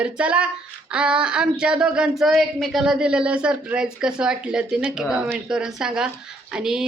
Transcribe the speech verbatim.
तर चला आमच्या दोघांचं एकमेकाला दिलेलं सरप्राईज कसं वाटलं ते नक्की कमेंट करून सांगा. आणि